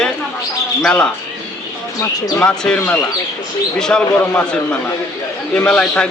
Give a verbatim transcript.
মেলা, মাছের মেলা, বিশাল বড় মাছের মেলা। এই মেলায় থাকবে